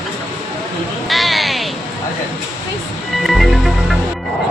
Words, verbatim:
Hey!